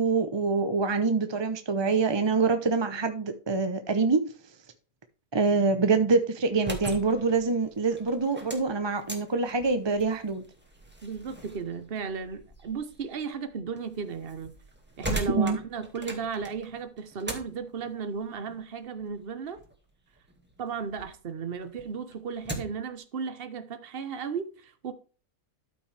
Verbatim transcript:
و وعنيد بطريقة مش طبيعية، يعني أنا جرّبت ده مع حد آآ قريبي، آآ بجد بتفرق جامد، يعني برضه لازم لاز برضه برضه أنا مع إن كل حاجة يبقى ليها حدود. بالضبط كده، فعلًا. بُصّي، أي حاجة في الدنيا كده يعني، إحنا لو إمم. عملنا كل ده على أي حاجة بتحصل لنا، بالذات ولادنا اللي هم أهم حاجة بالنسبة لنا، طبعًا ده أحسن، لمّا يبقى في حدود في كل حاجة، إن أنا مش كل حاجة فاتحاها أوي وب